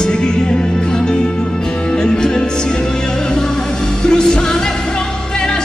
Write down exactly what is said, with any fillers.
Seguiré el camino entre el cielo y el mar, cruzaré fronteras